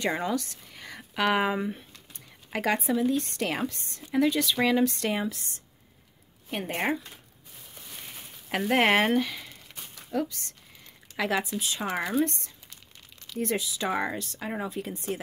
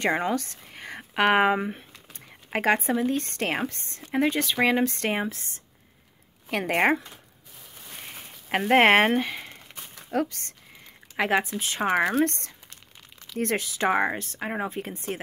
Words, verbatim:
journals. Um, I got some of these stamps, and they're just random stamps in there. And then, oops, I got some charms. These are stars. I don't know if you can see that.